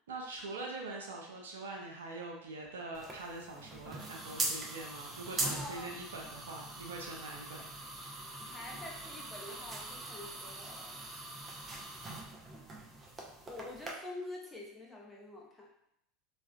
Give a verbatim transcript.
那除了这本小说之外，你还有别的他的小说看过的推荐吗？如果只能推荐一本的话，你会选哪一本？还再推一本的话，我就想说，我我觉得《风歌且行》的小说也很好看。